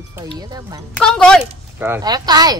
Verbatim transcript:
Kỳ với các bạn. Con người. Trời. Đẹp coi.